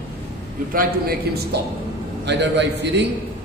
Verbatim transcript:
You try to make him stop, either by feeding